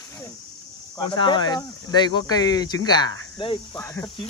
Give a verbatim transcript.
Còn sao này? Đây có cây trứng gà. Đây quả thật chín.